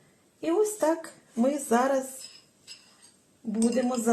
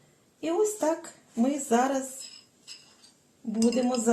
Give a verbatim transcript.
І ось так ми зараз будемо